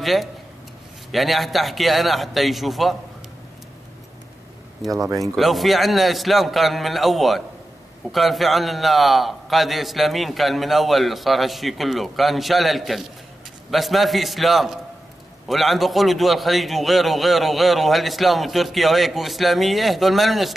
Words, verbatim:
يعني حتى احكي انا حتى يشوفه. يلا بينكم. لو في عندنا اسلام كان من اول، وكان في عندنا قاده اسلاميين كان من اول صار هالشيء كله، كان شال هالكلب. بس ما في اسلام، واللي عم بيقولوا دول الخليج وغيره وغيره وغيره وهالاسلام وتركيا وهيك واسلاميه، هدول ما لهم اسلام.